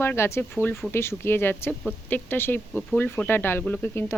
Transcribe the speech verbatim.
আর গাছে ফুল ফুটে শুকিয়ে যাচ্ছে, প্রত্যেকটা সেই ফুল ফোটা ডালগুলোকে কিন্তু